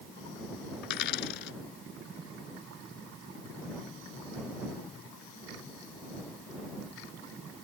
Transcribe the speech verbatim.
(no speech)